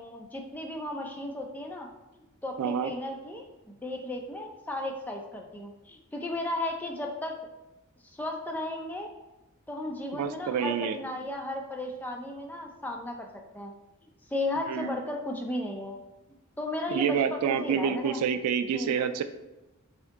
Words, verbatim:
जितनी भी वहाँ मशीन्स होती है ना, तो अपने हाँ ट्रेनर की देख रेख में सारे एक्सरसाइज करती हूँ। क्योंकि मेरा है कि जब तक स्वस्थ रहेंगे तो हम जीवन में मस्त ना हर रहेंगे। कठिनाइयाँ, हर परेशानी में ना सामना कर सकते हैं। सेहत से हम्म। बढ़कर कुछ भी नहीं है। तो मेरा ये ये बात तो बचपन से ही आपने रहा है, बिल्कुल मैंने। सही कही कि जी। सेहत से